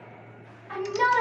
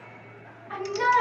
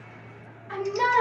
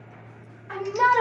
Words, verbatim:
I'm not